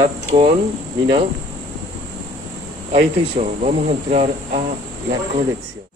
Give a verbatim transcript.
Con Mina. Ahí estoy yo. Vamos a entrar a la colección.